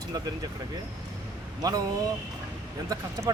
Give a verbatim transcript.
దగ్గర నుంచి అక్కడికి మనం ఎంత కష్టపడి